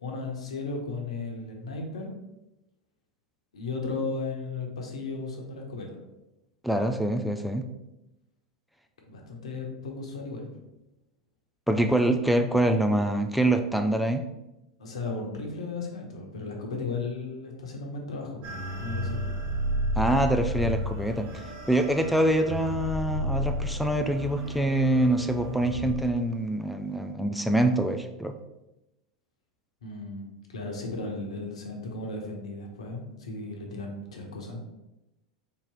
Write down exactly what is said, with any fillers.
Uno en el cielo con el sniper y otro en el pasillo usando la escopeta. Claro, sí, sí, sí. Bastante poco usual igual. Porque ¿cuál, qué, cuál es lo más, qué es lo estándar ahí? O sea, un rifle básicamente, po, pero la escopeta igual está haciendo un buen trabajo, po, no tiene que ser. Ah, te refería a la escopeta. Pero yo he cachado que hay otra- otras personas de otros equipos que, no sé, pues ponen gente en, en- en- en cemento, por ejemplo. Mm, claro, sí, pero el, el cemento, ¿cómo lo defendí después? Si le tiran muchas cosas.